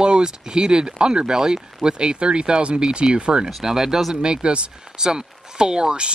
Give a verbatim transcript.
closed heated underbelly with a thirty thousand B T U furnace. Now that doesn't make this some Force